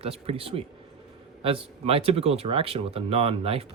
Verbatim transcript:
That's pretty sweet. That's my typical interaction with a non-knife